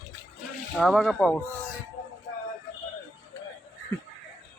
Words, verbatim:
हा बघा पाऊस.